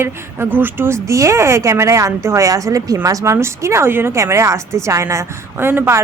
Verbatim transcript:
ঘুষ টুস দিয়ে ক্যামেরায় আনতে হয়, আসলে ফেমাস মানুষ কিনা ওই জন্য ক্যামেরায় আসতে চায় না, ওই জন্য